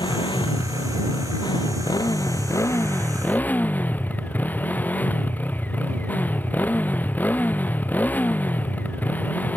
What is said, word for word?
(no speech)